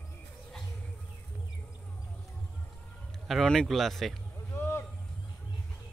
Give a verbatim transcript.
আর অনেকগুলো আছে।